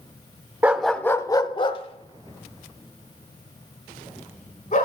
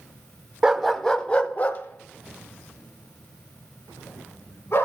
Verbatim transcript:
(no speech)